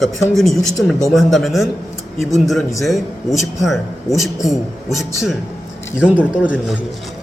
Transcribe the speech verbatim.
그러니까 평균이 육십 점을 넘어야 한다면은 이분들은 이제 오십팔, 오십구, 오십칠 이 정도로 떨어지는 거죠.